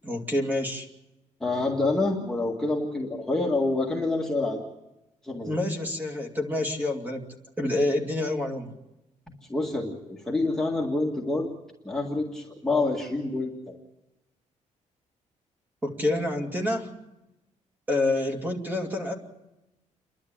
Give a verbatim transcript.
اوكي ماشي. آه، هبدأ أنا، ولو كده ممكن يبقى نغير أو أكمل أنا سؤال عادي حسب مزاجي. ماشي بس. طب ماشي يلا نبدا ابدا اديني اي معلومه. بص يا ابني، الفريق بتاعنا البوينت جارد مافريج أربعة وعشرين بوينت. اوكي احنا عندنا آه البوينت جارد بتاعنا